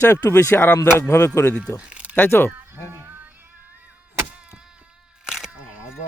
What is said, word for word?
কাজটা একটু বেশি আরামদায়কভাবে করে দিত, তাই তো?